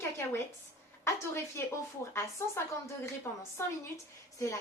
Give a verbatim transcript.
cacahuètes à torréfier au four à cent cinquante degrés pendant cinq minutes. C'est la